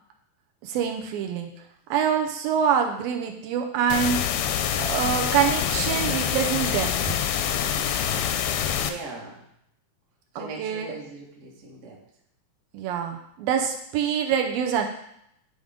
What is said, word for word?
Same feeling. I also agree with you, and uh, connection replacing them. Yeah, connection Okay, is replacing that. yeah. Does speed reduce